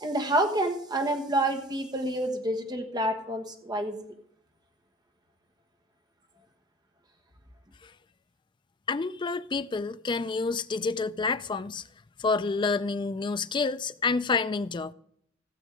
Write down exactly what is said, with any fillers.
And how can unemployed people use digital platforms wisely? Unemployed people can use digital platforms for learning new skills and finding job.